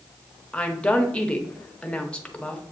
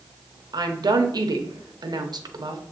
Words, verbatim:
"I'm done eating," announced Bluff.